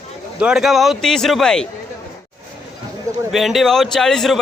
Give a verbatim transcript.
दोडका भाव तीस रुपये, भेंडी भाव चाळीस रुपये.